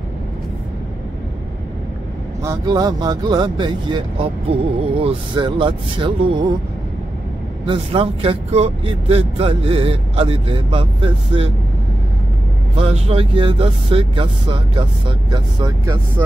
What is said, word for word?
Magla, magla me je obuzela celu, ne znam kako ide dalje, ali nema veze. Važno je da se gasa, gasa, gasa, gasa.